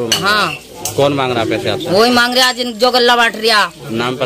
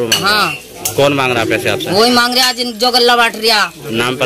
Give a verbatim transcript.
हाँ कौन मांग रहा है पैसे आपसे? वही मांग रहा है जो गल्ला बांट रहा नाम पर